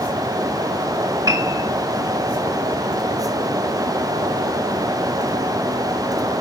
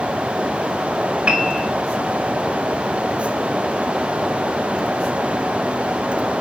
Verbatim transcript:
(no speech)